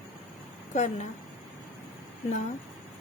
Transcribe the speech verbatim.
करना, न